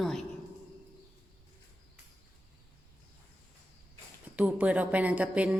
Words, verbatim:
หน่อยประตูเปิดออกไปนั่นก็เป็น